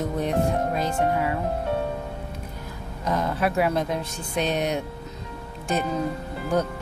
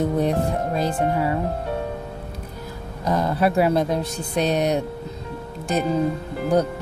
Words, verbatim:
with raising her. Uh, her grandmother, she said, didn't look